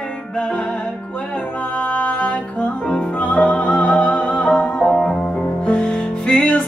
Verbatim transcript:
Back where I come from feels